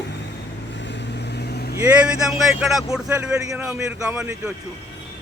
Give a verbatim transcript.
ఏ విధంగా ఇక్కడ గుడిసెలు పెరిగినా మీరు గమనించవచ్చు.